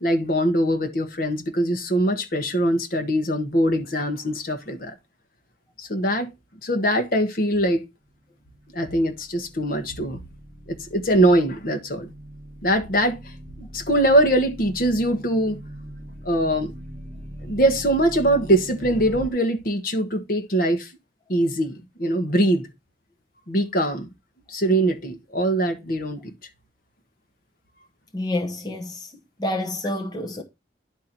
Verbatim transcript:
like bond over with your friends because there's so much pressure on studies, on board exams and stuff like that. So that so that I feel like I think it's just too much to it's it's annoying, that's all. That that school never really teaches you to um, there's so much about discipline. They don't really teach you to take life easy, you know, breathe, be calm, serenity, all that they don't teach. Yes, yes, that is so true. So